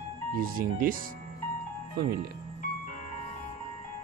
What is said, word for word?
using this formula.